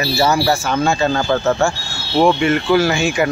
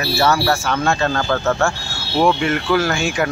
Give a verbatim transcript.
अंजाम का सामना करना पड़ता था वो बिल्कुल नहीं करना